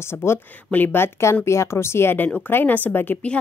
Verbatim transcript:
tersebut melibatkan pihak Rusia dan Ukraina sebagai pihak